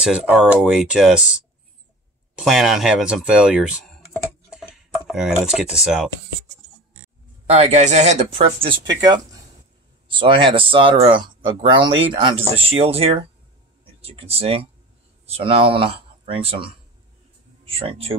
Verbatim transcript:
to R O H S. Plan on having some failures. Alright, let's get this out. Alright guys, I had to prep this pickup. So I had to solder a, a ground lead onto the shield here, as you can see. So now I'm going to bring some shrink tube